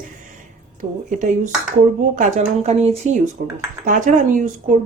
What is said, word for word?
তো এটা ইউজ করব, কাঁচা লঙ্কা নিয়েছি, ইউজ করব। তাছাড়া আমি ইউজ করব